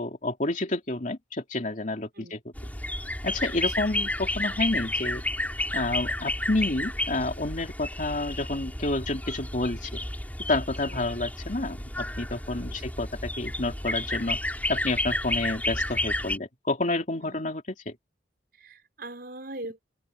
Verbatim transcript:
ও অপরিচিত কেউ নয়, সব চেনা জানা লোকই হুম। যেহেতু। আচ্ছা এরকম কখনো হয়নি যে আ আপনি আ অন্যের কথা যখন কেউ একজন কিছু বলছে, তো তার কথা ভালো লাগছে না। আপনি তখন সেই কথাটাকে ইগনোর করার জন্য আপনি আপনার ফোনে ব্যস্ত হয়ে পড়লেন। কখনো এরকম ঘটনা ঘটেছে? আ এরক